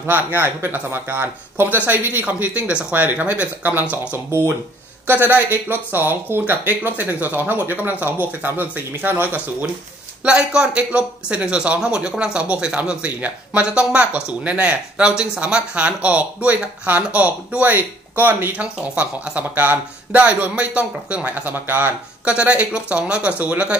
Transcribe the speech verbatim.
พลาดง่ายเพราะเป็นอสมการผมจะใช้วิธี completing the square หรือทำให้เป็นกำลังสองสมบูรณ์ก็จะได้ x ลบสองคูณกับ x ลบเศษหนึ่งส่วนสองทั้งหมดยกกำลังสองบวกเศษสามส่วนสี่มีค่าน้อยกว่าศูนย์และไอ้ก้อน x ลบเศษหนึ่งส่วนสองทั้งหมดยกกำลังสองบวกเศษสามส่วนสี่เนี่ยมันจะต้องมากกว่าศูนย์แน่ๆเราจึงสามารถหารออกด้วยหารออกด้วยก้อนนี้ทั้งสองฝั่งของอสมการได้โดยไม่ต้องกลับเครื่องหมายอสมการก็จะได้ x ลบสองน้อยกว่าศูนย์แล้วก็